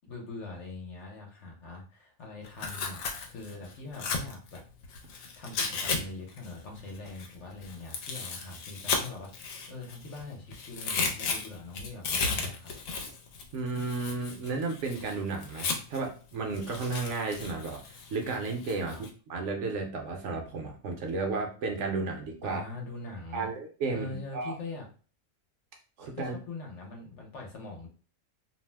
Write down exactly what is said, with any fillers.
เบื่อเบื่ออะไรอย่างเงี้ยอยากหาอะไรทำอะคือแต่พี่แบบไม่อยากแบบทำกิจกรรมอะไรเยอะขนาดต้องใช้แรงหรือว่าอะไรอย่างเงี้ยพี่อยากหากิจกรรมที่แบบว่าเออทำที่บ้านแบบชิลๆไม่เบื่อน้องนี่แบบไม่ทำเลยครับอืมแนะนำเป็นการดูหนังไหมถ้าแบบมันก็ค่อนข้างง่ายใช่ไหมแบบหรือการเล่นเกมอ่ะอันเลือกได้เลยแต่ว่าสำหรับผมอ่ะผมจะเลือกว่าเป็นการดูหนังดีกอ่าว่าดูหนังการเล่นเกเอมอเออก็พี่ก็อยากคือการ พี่ก็ชอบดูหนังนะมันมันปล่อยสมอง